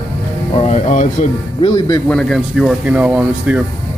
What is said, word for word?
All right, uh, it's a really big win against York, you know, on the steer